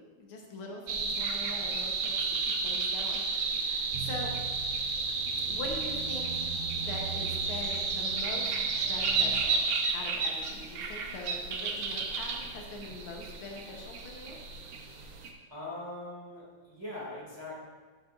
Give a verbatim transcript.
Just little things along the way, little things to keep things going. So, what do you think that has been the most beneficial out of everything? Do you think the, the Whitney Lake path has been the most beneficial for you? Um, yeah, exactly.